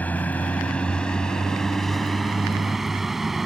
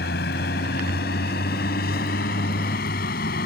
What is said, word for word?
(no speech)